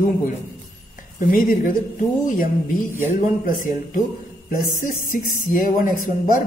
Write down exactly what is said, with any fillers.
இதுவும் போயிடும். இப்போ மீதி இருக்கிறது two M P L one plus L two plus six ஏ ஒன் எக்ஸ் ஒன் பார்